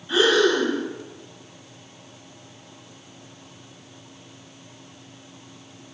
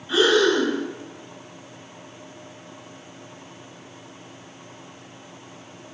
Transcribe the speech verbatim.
(no speech)